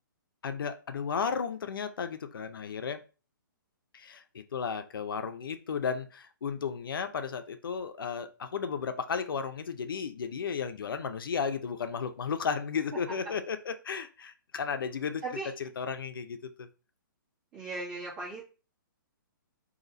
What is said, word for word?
Ada ada warung ternyata gitu kan, akhirnya itulah ke warung itu dan untungnya pada saat itu, eee, aku udah beberapa kali ke warung itu jadi jadi ya yang jualan manusia gitu bukan makhluk-makhlukan gitu. Kan ada juga tuh Tapi cerita-cerita orang yang kayak gitu tuh. Iya iya iya, apalagi